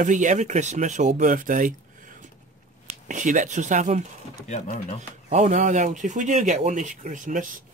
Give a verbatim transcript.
Every every Christmas or birthday, she lets us have them. You don't mind, no? Oh no, I don't. If we do get one this Christmas,